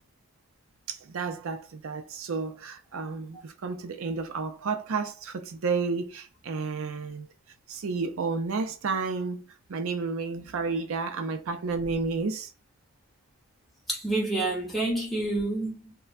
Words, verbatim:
That's that's that. So um, we've come to the end of our podcast for today, and see you all next time. My name remains Farida, and my partner name is. Vivian, thank you.